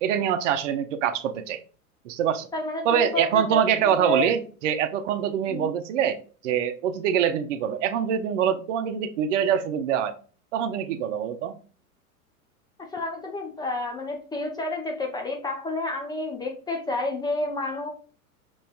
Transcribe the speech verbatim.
এটা নিয়ে হচ্ছে আসলে আমি একটু কাজ করতে চাই, বুঝতে পারছো? তবে এখন তোমাকে একটা কথা বলি যে এতক্ষণ তো তুমি বলতেছিলে যে অতীতে গেলে তুমি কি করবে, এখন যদি তুমি বলো তোমাকে যদি ফিউচারে যাওয়ার সুযোগ দেওয়া হয় তখন তুমি কি করবে বলো তো? আসলে আমি যদি মানে ফিউচারে যেতে পারি তাহলে আমি দেখতে চাই যে মানুষ